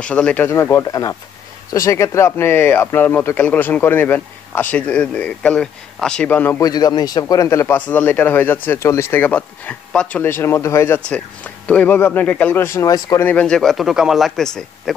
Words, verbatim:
দশ হাজার লিটার জন্য গড এনাফ। তো সেক্ষেত্রে আপনি আপনার মতো ক্যালকুলেশন করে নেবেন, আশি আশি বা নব্বই যদি আপনি হিসাব করেন তাহলে পাঁচ হাজার লিটার হয়ে যাচ্ছে চল্লিশ থেকে পাঁচ চল্লিশের মধ্যে হয়ে যাচ্ছে। তো এইভাবে আপনি একটা ক্যালকুলেশন ওয়াইজ করে নেবেন যে এতটুকু আমার লাগতেছে।